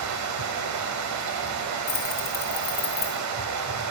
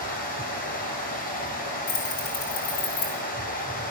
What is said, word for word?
(no speech)